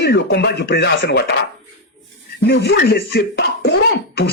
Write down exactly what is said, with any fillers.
le combat du président Hassan Ouattara. Ne vous laissez pas corrompre pour